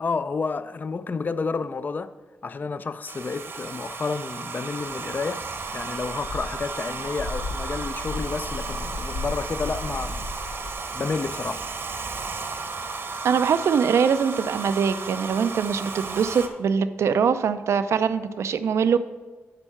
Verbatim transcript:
اه هو انا ممكن بجد اجرب الموضوع ده، عشان انا شخص بقيت مؤخرا بمل من القرايه. يعني لو هقرا حاجات علميه او في مجال شغلي بس، لكن بره كده لا، ما بمل بصراحه. انا بحس ان القرايه لازم تبقى مزاج، يعني لو انت مش بتتبسط باللي بتقراه فانت فعلا هتبقى شيء ممل.